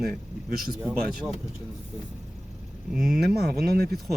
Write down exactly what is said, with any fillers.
Ви щось побачили. Причину зупинки. Нема, воно не підходить.